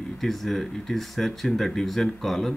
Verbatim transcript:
it is uh, it is search in the division column.